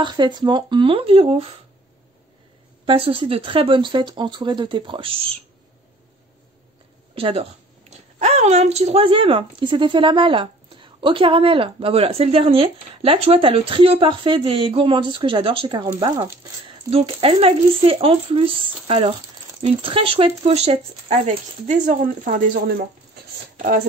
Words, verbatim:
parfaitement mon bureau. Passe aussi de très bonnes fêtes entourées de tes proches. J'adore. Ah, on a un petit troisième. Il s'était fait la malle. Au caramel. Bah voilà, c'est le dernier. Là, tu vois, t'as le trio parfait des gourmandises que j'adore chez Carambar. Donc, elle m'a glissé en plus, alors, une très chouette pochette avec des, orne... enfin, des ornements. Euh,